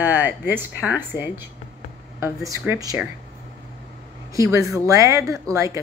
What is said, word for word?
uh, this passage of the scripture. He was led like a